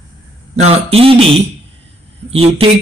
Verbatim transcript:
Now E D, you take